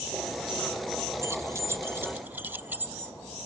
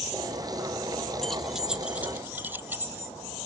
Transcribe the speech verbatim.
(no speech)